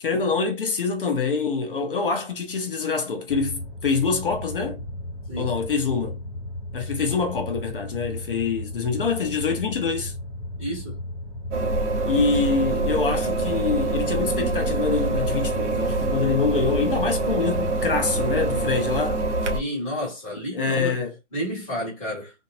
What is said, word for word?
querendo ou não, ele precisa também. Eu, eu acho que o Tite se desgastou, porque ele fez duas Copas, né? Ou Sim. não, ele fez uma. Acho que ele fez uma Copa, na verdade, né? Ele fez dois mil e vinte, não, ele fez dezoito e vinte e dois. Isso. E eu acho que ele tinha muita expectativa de vinte e três. Eu acho que quando ele não ganhou, ainda mais com o erro crasso, né? Do Fred lá. Sim, nossa, ali é... nem me fale, cara.